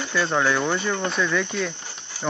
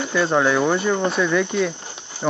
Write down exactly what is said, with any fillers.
Com certeza, olha aí, hoje você vê que